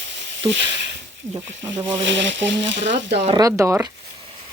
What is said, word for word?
тут якось називали, я не пам'ятаю. Радар. Радар.